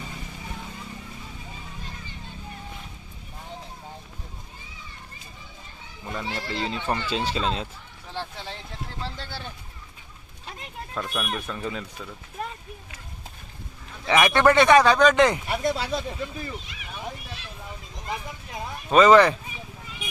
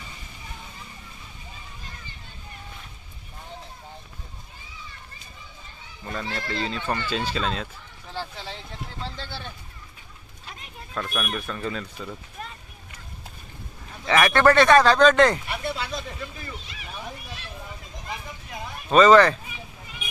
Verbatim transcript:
मुलांनी आपले uniform change केला नाही आहेत. फरसान बिरसान घेऊन येत सर. हॅपी बर्थडे साहेब, हॅपी बर्थडे. होय होय